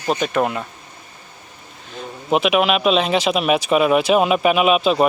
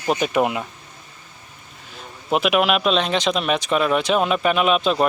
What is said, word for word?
প্রত্যেকটা ওড়না প্রত্যেকটা ওড়না আপনার লেহেঙ্গার সাথে ম্যাচ করা রয়েছে। ওড়না প্যানেলও আপনার